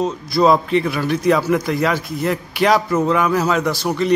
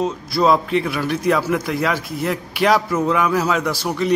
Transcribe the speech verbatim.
जो आपकी एक रणनीति आपने तैयार की है, क्या प्रोग्राम है हमारे दर्शकों के लिए?